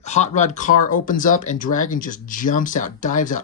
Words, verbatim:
Hot Rod car opens up and Dragon just jumps out, dives out.